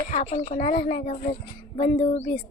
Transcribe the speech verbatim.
आपण कोणालाच नाही घाबरत. बंदूक बिस्तूक